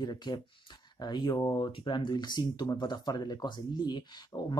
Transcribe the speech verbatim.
dire che eh, io ti prendo il sintomo e vado a fare delle cose lì, o